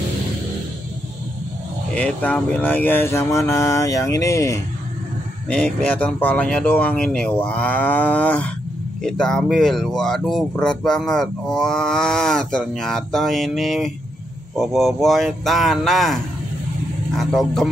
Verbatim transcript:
Kita ambil lagi guys, yang mana? Yang ini. Nih kelihatan palanya doang ini. Wah, kita ambil. Waduh, berat banget. Wah, ternyata ini boboiboy tanah atau gem